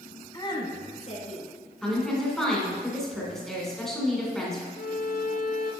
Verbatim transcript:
Um, said he. Common friends are fine, but for this purpose there is special need of friends.